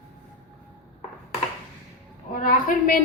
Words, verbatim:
और आखिर में